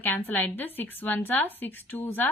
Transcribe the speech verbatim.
cancel ಆಯ್ತು. six ones are six twos are